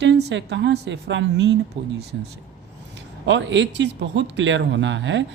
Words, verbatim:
Tense है कहाँ से, फ्रॉम मीन पोजीशन से। और एक चीज़ बहुत क्लियर होना है